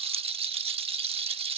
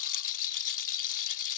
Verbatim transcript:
(no speech)